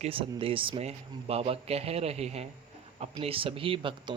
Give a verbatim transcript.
के संदेश में बाबा कह रहे हैं अपने सभी भक्तों